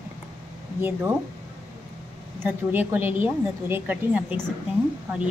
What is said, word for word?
ये दो धतूरे को ले लिया, धतूरे कटिंग आप देख सकते हैं, और ये